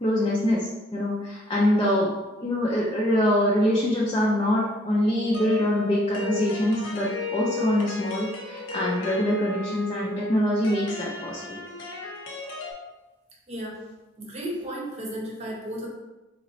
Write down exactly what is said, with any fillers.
closeness, you know. And uh, you know uh, uh, relationships are not only built on big conversations but also on small and regular connections, and technology makes that possible. Yeah, great point presented by both of